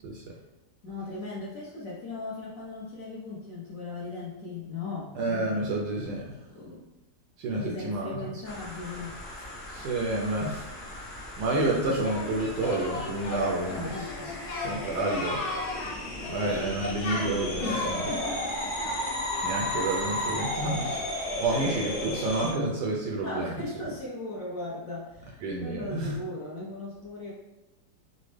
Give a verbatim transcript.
Sì, sì. No, tremendo. E poi scusa, fino, fino a quando non ti levi i punti non ti puoi lavare i denti? No. Eh, mi sa di sì. Sì, una Ti sei settimana. influenzato. Sì, beh. Ma io in realtà c'ho un produttorio, mi lavo, quindi sono caraglio. Eh, non mi dico neanche per un fumettano. Ho amici che puzzano anche senza questi Ah, problemi, quello insomma. sicuro, guarda. Quindi, Quello sicuro, ne conosco pure io.